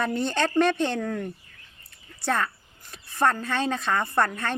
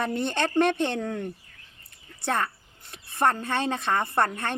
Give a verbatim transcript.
วันนี้แอดแม่เพนจะฟันให้นะคะฟันให้